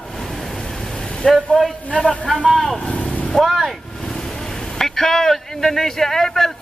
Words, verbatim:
Their voice never come out. Why? Because Indonesia able